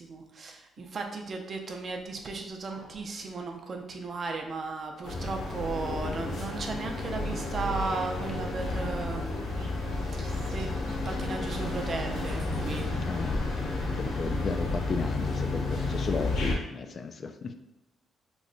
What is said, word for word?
Infatti ti ho detto, mi è dispiaciuto tantissimo non continuare, ma purtroppo non, non c'è neanche la pista quella per, per il pattinaggio su rotelle qui. Per il pattinaggio, c'è solo oggi, nel senso.